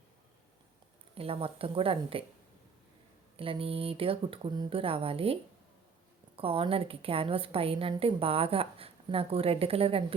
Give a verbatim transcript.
ఇలా మొత్తం కూడా అంతే, ఇలా నీట్గా కుట్టుకుంటూ రావాలి. కార్నర్కి క్యాన్వాస్ పైన అంటే బాగా నాకు రెడ్ కలర్ కనిపి